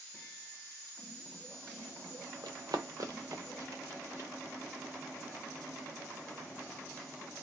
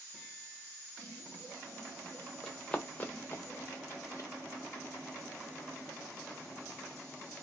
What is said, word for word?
(no speech)